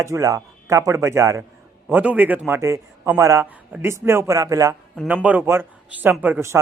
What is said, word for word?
ઝૂલા કાપડ બજાર। વધુ વિગત માટે અમારા ડિસ્પ્લે ઉપર આપેલા નંબર ઉપર સંપર્ક સાધો।